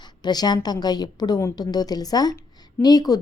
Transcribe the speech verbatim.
ప్రశాంతంగా ఎప్పుడు ఉంటుందో తెలుసా? నీకు